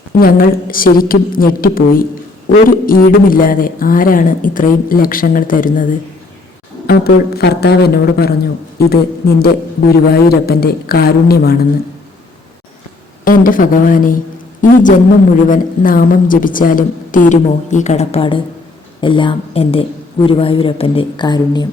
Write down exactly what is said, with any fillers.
ഞങ്ങൾ ശരിക്കും ഞെട്ടിപ്പോയി. ഒരു ഈടുമില്ലാതെ ആരാണ് ഇത്രയും ലക്ഷങ്ങൾ തരുന്നത്? അപ്പോൾ ഭർത്താവ് എന്നോട് പറഞ്ഞു, ഇത് നിന്റെ ഗുരുവായൂരപ്പൻ്റെ കാരുണ്യമാണെന്ന്. എൻ്റെ ഭഗവാനെ, ഈ ജന്മം മുഴുവൻ നാമം ജപിച്ചാലും തീരുമോ ഈ കടപ്പാട്? എല്ലാം എൻ്റെ ഗുരുവായൂരപ്പൻ്റെ കാരുണ്യം.